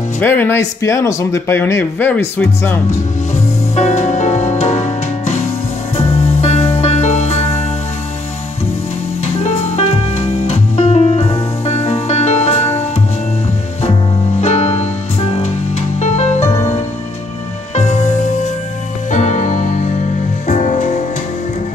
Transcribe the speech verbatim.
Very nice pianos from the Pioneer, very sweet sound.